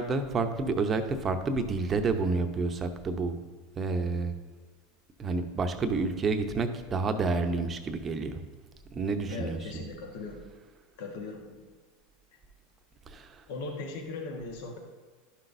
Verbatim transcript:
farklı bir, özellikle farklı bir dilde de bunu yapıyorsak da bu e, hani başka bir ülkeye gitmek daha değerliymiş gibi geliyor. Ne düşünüyorsun? Evet, kesinlikle katılıyorum. Katılıyorum. Onur, teşekkür ederim bize sohbet